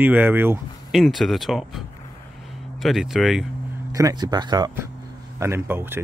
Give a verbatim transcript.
New aerial into the top, threaded through, connected back up, and then bolted.